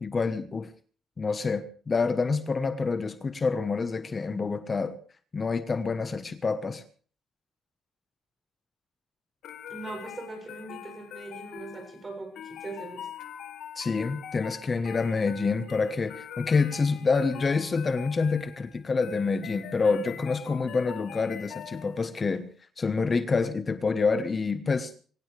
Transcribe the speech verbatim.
Igual, uf, no sé, la verdad no es por nada, pero yo escucho rumores de que en Bogotá no hay tan buenas salchipapas. No, pues toca que me invites en Medellín una salchipapa, porque ¿qué hacemos? Sí, tienes que venir a Medellín para que, aunque se su- al- yo he visto también mucha gente que critica las de Medellín, pero yo conozco muy buenos lugares de salchipapas que son muy ricas y te puedo llevar y pues